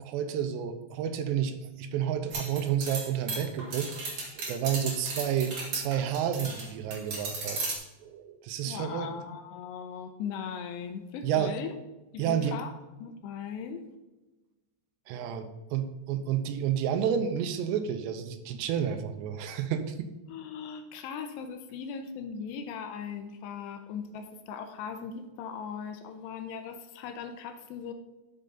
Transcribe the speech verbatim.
heute so, heute bin ich, ich bin heute, habe heute unter dem Bett geguckt, da waren so zwei, zwei Hasen, die die reingebracht hat. Das ist wow. verrückt. Nein, wirklich? Ja, die ja, die, rein? Ja, und, und, und, die, und die anderen nicht so wirklich, also die, die chillen einfach nur. Krass, was ist sie denn für ein Jäger einfach? Und dass es da auch Hasen gibt bei euch. Oh Mann, ja, das ist halt dann Katzen so